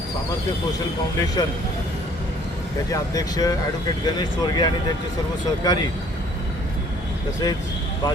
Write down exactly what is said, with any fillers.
सामर्थ्य social foundation त्याचे अध्यक्ष ॲडव्होकेट गणेश चोरगे आणि त्यांचे सर्व सहकारी तसेच